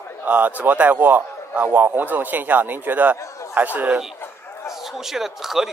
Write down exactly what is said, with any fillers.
呃直播带货、呃网红这种现象，您觉得还是出现的合理？